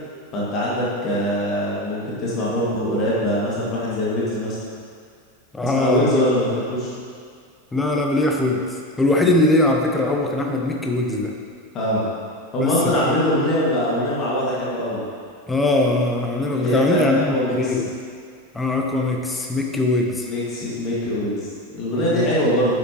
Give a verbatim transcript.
فانت عندك آه، ممكن تسمع برضه راب بقى، مثلا واحد زي ويجز مثلا. تسمع ويجز اه. ولا ما تحبوش؟ لا لا، ليا في ويجز، الوحيد اللي ليا على فكره هو كان احمد مكي ويجز ده. اه، هم بس اصلا عاملين اغنيه اغنيه مع بعض حلوه قوي، اه، عاملين اللي كانوا هي عاملين بتاعت اعلان اقوى ميكس. جديد. اه، اكوا ميكس ميكي ويجز. ميكس ميكي ويجز، الاغنيه دي حلوه برضه.